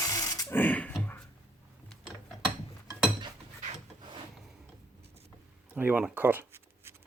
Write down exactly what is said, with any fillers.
Oh, you want to cut?